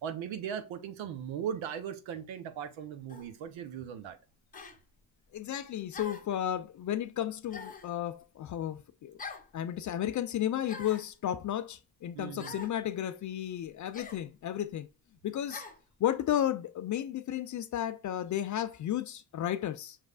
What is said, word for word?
or maybe they are putting some more diverse content apart from the movies. What's your views on that? Exactly. So for, when it comes to uh, how, I mean to say American cinema, it was top notch in terms of Hmm. cinematography, everything, everything. Because what the main difference is that uh, they have huge writers.